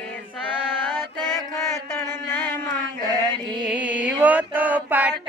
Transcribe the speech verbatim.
सात खतन मंगरी वो तो पाट